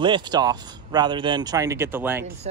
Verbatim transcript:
lift off rather than trying to get the length.